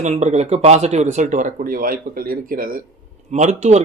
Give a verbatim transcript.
நண்பர்களுக்கு positive result வரக்கூடிய வாய்ப்புகள் இருக்கிறது. மருத்துவர்